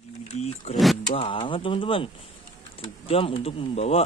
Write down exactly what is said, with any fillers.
Jadi keren banget teman-teman. Dugdam untuk membawa